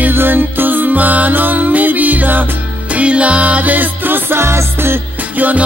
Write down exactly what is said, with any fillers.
en tus manos mi vida y la destrozaste. Yo no